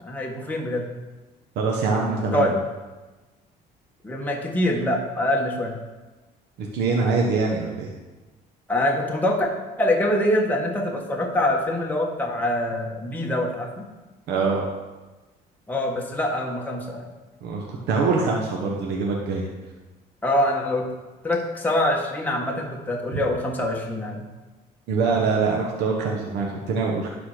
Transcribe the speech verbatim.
هيبقوا فين بجد؟ خلاص يا عم طيب. تمام. ما كتير، لا اقل شويه. اتنين عادي يعني ولا ايه؟ انا كنت متوقع الاجابه ديت لان انت هتبقى اتفرجت على الفيلم اللي هو بتاع آه، بي دوت، عارفه؟ اه. اه بس لا هم خمسه. كنت هقول خمسة برضه الإجابة الجاية. اه انا لو قلت لك سبعة وعشرين عامه كنت هتقول لي اقول خمسة وعشرين يعني. لا لا لا، أنا كنت هقول خمسة، أنا كنت ناوي أقول